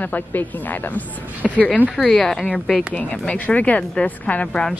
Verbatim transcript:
of like baking items. If you're in Korea and you're baking, make sure to get this kind of brown